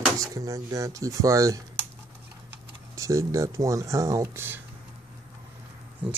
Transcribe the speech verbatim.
disconnect that. If I take that one out and